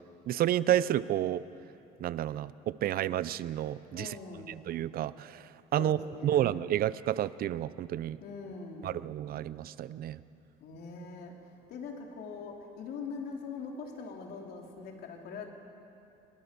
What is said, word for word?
でそれに対するこうなんだろうなオッペンハイマー自身の自責点というかあのノーランの描き方っていうのが本当にうん。あるものがありましたよね。ねえ。で、なんかこう、いろんな謎を残したままどんどん進んでいくから、これは